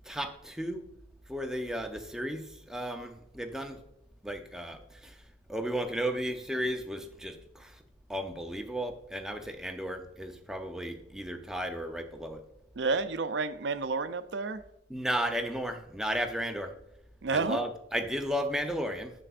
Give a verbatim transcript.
top two for the uh, the series um, they've done. Like uh, Obi-Wan Kenobi series was just unbelievable, and I would say Andor is probably either tied or right below it. Yeah, you don't rank Mandalorian up there? Not anymore. Not after Andor. No. I loved. I did love Mandalorian.